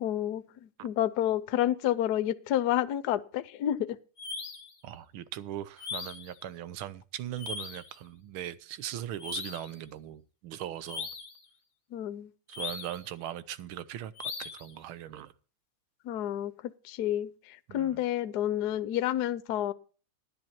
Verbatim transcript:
어, 너도 그런 쪽으로 유튜브 하는 거 어때? 어, 유튜브 나는 약간 영상 찍는 거는 약간 내 스스로의 모습이 나오는 게 너무 무서워서 음, 나는, 나는 좀 마음의 준비가 필요할 것 같아. 그런 거 하려면. 어, 그치. 음, 근데 너는 일하면서